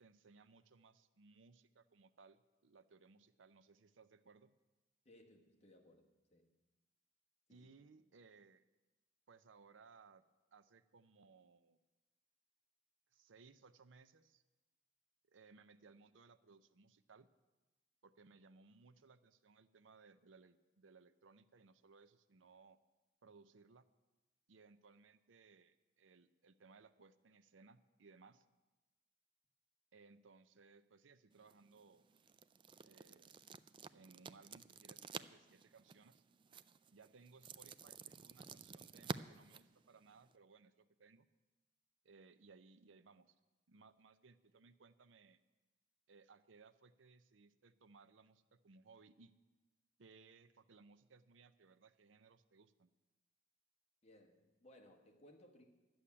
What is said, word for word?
te enseña mucho más música como tal, la teoría musical, no sé si estás de acuerdo. Sí, estoy, estoy de acuerdo, sí. Sí, Y eh, pues ahora, hace como seis, ocho meses, eh, me metí al mundo de la producción musical porque me llamó mucho la atención el tema de, de la, ele- de la electrónica y no solo eso, sino producirla y eventualmente el, el tema de la puesta en escena y demás. Entonces, pues sí, estoy trabajando eh, en un álbum que quiere sacar de siete canciones. Ya tengo Spotify, tengo una canción demo que no me gusta para nada, pero bueno, es lo que tengo. Eh, y ahí, y ahí vamos. Má- más bien, tú también cuéntame, eh, ¿a qué edad fue que decidiste tomar la música como hobby? Y qué, porque la música es muy amplia, ¿verdad? ¿Qué géneros te gustan? bien. Bueno, te cuento primero.